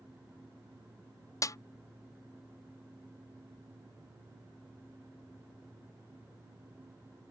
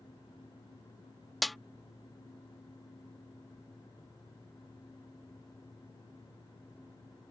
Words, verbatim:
(no speech)